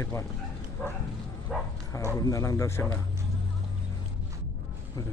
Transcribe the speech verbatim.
Habol na lang daw sila.